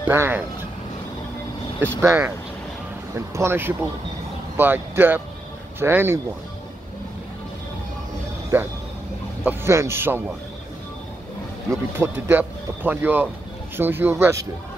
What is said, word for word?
banned. It's banned and punishable by death to anyone that offends someone. You'll be put to death upon your, as soon as you're arrested.